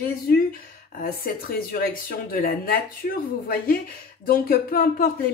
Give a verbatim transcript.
Jésus, cette résurrection de la nature, vous voyez. Donc, peu importe les